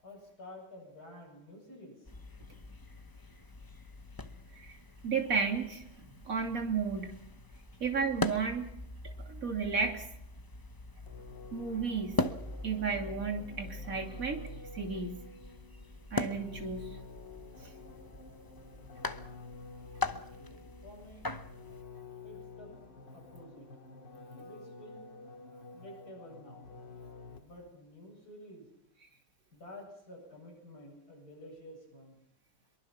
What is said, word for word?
or start a brand new series? Depends on the mood. If I want to relax, movies. If I want excitement, series. I will choose. Okay, for me, it's the opposite. Movies feel predictable now, but new series, that's the commitment, a delicious one.